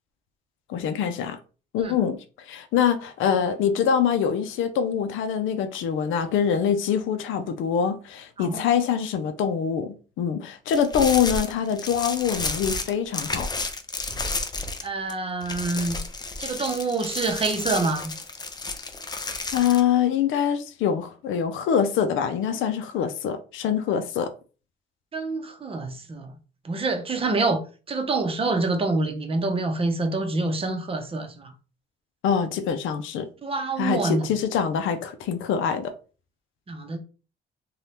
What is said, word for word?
我先看一下啊。嗯嗯，嗯，那呃，你知道吗？有一些动物它的那个指纹啊，跟人类几乎差不多。你猜一好，下是什么动物？嗯，这个动物呢，它的抓握能力非常好。嗯，这个动物是黑色吗？啊、应该有有褐色的吧？应该算是褐色，深褐色。深褐色，不是，就是它没有这个动物，所有的这个动物里里面都没有黑色，都只有深褐色，是吗？哦，基本上是。抓它还握能其其实长得还可挺可爱的。长得